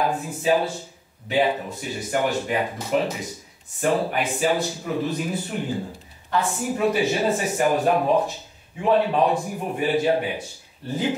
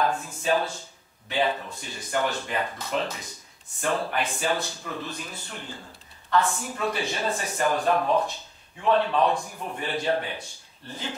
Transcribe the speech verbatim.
em células beta, ou seja, as células beta do pâncreas são as células que produzem insulina, assim protegendo essas células da morte e o animal desenvolver a diabetes.